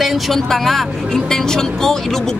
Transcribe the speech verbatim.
intention tanga. Intention ko, ilubog